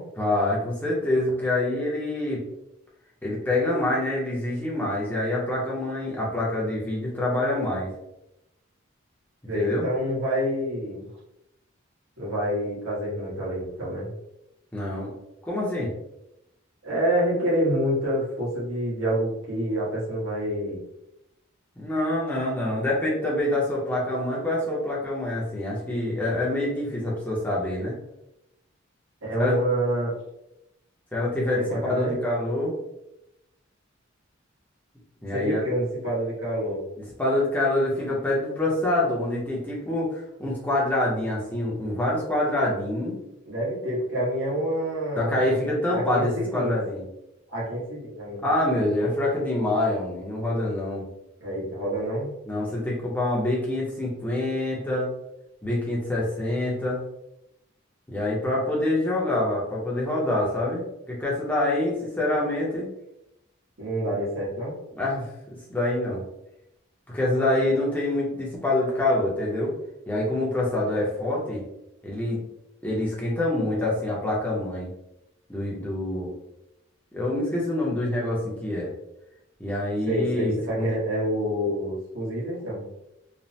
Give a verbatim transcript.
Vai, com certeza, porque aí ele, ele pega mais, né? Ele exige mais. E aí a placa-mãe, a placa de vídeo trabalha mais. É, Entendeu? então não vai, não vai trazer muito ali, então, né? Não. Como assim? É requerer muita força de, de algo que a peça não vai. Não, não, não. Depende também da sua placa-mãe. Qual é a sua placa-mãe, assim? Acho que é, é meio difícil a pessoa saber, né? É Se ela, uma. se ela tiver Uma dissipador de placa-mãe. calor, e aí Seria que é um dissipador de calor. dissipador de calor ele fica perto do processador, onde tem tipo uns quadradinhos assim, um- vários quadradinhos. Deve ter, porque a minha é Só que uma. aí fica A tampado esses quinhentos e vinte. quadradinhos. A quinhentos e vinte ainda. Ah, meu Deus, é fraca demais, homem. Não roda não. Aí, tá rodando não? Não, você tem que comprar uma B quinhentos e cinquenta, B quinhentos e sessenta. E aí pra poder jogar, pra poder rodar, sabe? Porque com essa daí, sinceramente, Não daria certo, não? ah, isso daí não. Porque essa daí não tem muito dissipador de calor, entendeu? E aí como o processador é forte, ele, ele esquenta muito assim a placa-mãe do, do. Eu me esqueci o nome dos negocinhos que é. E Sei, sei. aí. Isso aí é, é os fusíveis, não.